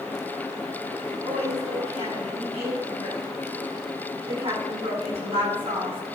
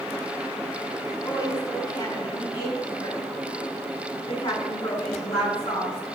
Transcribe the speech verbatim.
The captain broke into loud sobs.